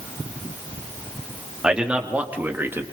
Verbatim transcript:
I did not want to agree to